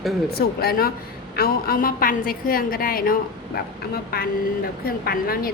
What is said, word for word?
สุกแล้วเนาะเอาเอามาปั่นใส่เครื่องก็ได้เนาะแบบเอามาปั่นแบบเครื่องปั่นแล้วเนี่ย